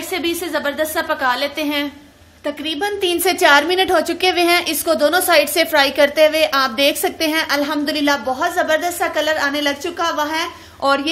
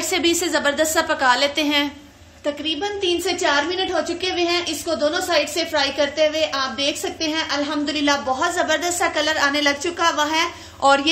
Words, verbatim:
से भी इसे जबरदस्त सा पका लेते हैं। तकरीबन तीन से चार मिनट हो चुके हुए हैं इसको दोनों साइड से फ्राई करते हुए। आप देख सकते हैं अल्हम्दुलिल्लाह बहुत जबरदस्त सा कलर आने लग चुका हुआ है और ये